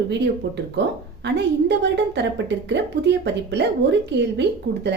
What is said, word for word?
Video போட்டிருக்கோம். ஆனா இந்த வருடம் தரப்பட்டிருக்கிற புதிய பதிப்புல ஒரு கேள்வி கூடுதலா